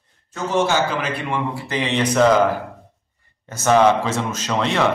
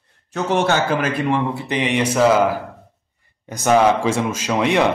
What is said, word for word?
Deixa eu colocar a câmera aqui no ângulo que tem aí essa, essa coisa no chão aí, ó.